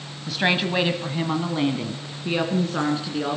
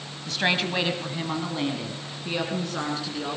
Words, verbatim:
The stranger waited for him on the landing. He opened his arms to the old